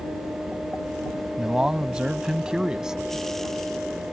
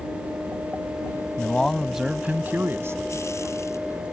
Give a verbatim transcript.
Milon observed him curiously.